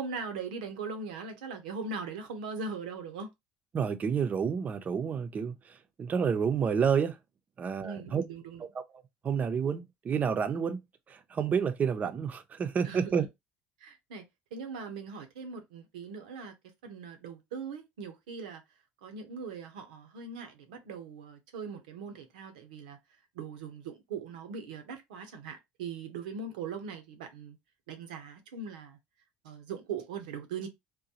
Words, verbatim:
Hôm nào đấy đi đánh cầu lông nhá là chắc là cái hôm nào đấy là không bao giờ đâu, đúng không? Rồi, kiểu như, rủ mà rủ, ơ, kiểu, rất là rủ mời lơi á, à, Ừm, "Thôi, ừm, đúng, đúng, đúng. không, không, hôm nào đi quýnh, khi nào rảnh quýnh." Hông biết là khi nào rảnh luôn. Này, thế nhưng mà mình hỏi thêm một, ừm, tí nữa là cái phần, ờ, đầu tư ấy, nhiều khi là có những người họ hơi ngại để bắt đầu, ờ, chơi một cái môn thể thao tại vì là đồ dùng, dụng cụ nó bị, ờ, đắt quá chẳng hạn. Thì đối với môn cầu lông này thì bạn đánh giá chung là, ờ, dụng cụ có cần phải đầu tư